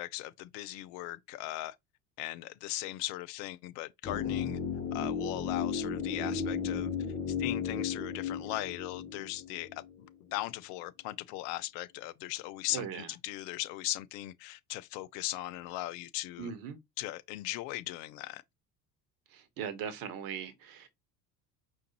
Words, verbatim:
of the busy work, uh, and the same sort of thing, but gardening, uh, will allow sort of the aspect of seeing things through a different light. It'll there's the, uh, bountiful or plentiful aspect of there's always Oh, something yeah. to do, there's always something to focus on and allow you to Mhm. to enjoy doing that. Yeah, definitely.